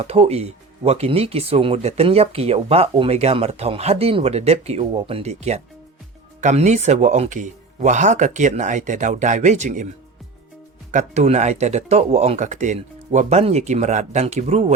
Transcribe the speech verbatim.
thoi wakini ki sungut de tenyap ki ya uba omega marthong hadin wa de dep ki uwo pandi kiat kamni sewa ongki waha ka kiat na aite daw dai wejing im kattu na aite de to wa ong ka ktin wa ban ye ki marat dang ki bru